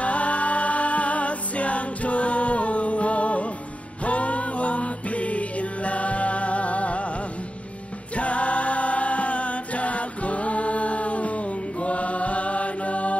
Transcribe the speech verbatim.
相助我，轰轰比拉，他他空过。